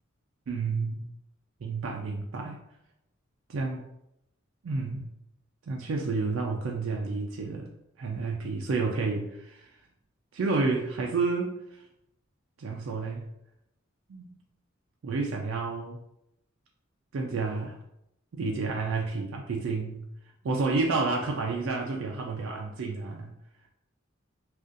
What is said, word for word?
嗯，明白明白，这样，嗯，这样确实有让我更加理解了 N L P，所以我可以，其实我也还是怎样说呢？我也想要更加理解 N L P 吧，毕竟我所遇到的啊刻板印象就比如他们比较安静啊，